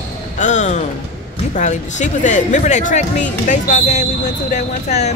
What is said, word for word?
Um, you probably, she was at, remember that track meet and baseball game we went to that one time?